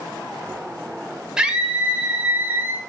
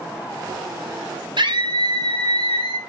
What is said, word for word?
(no speech)